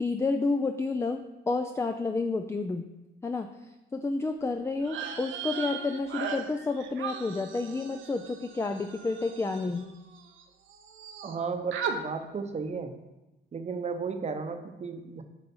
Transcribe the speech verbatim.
Either do what you love और start loving what you do, है ना? तो तुम जो कर रहे हो उसको प्यार करना शुरू कर दो, सब अपने आप हो जाता है। ये मत सोचो कि क्या डिफिकल्ट है क्या नहीं। हाँ बट बात तो सही है, लेकिन मैं वही कह रहा हूँ ना कि